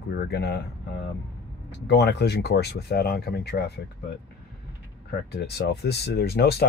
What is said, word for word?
We were gonna um, go on a collision course with that oncoming traffic, but corrected itself. This there's no stop